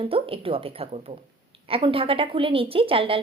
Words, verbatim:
পর্যন্ত একটু অপেক্ষা করব। এখন ঢাকাটা খুলে নিচ্ছি। চাল ডাল